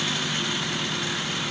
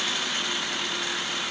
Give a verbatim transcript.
(no speech)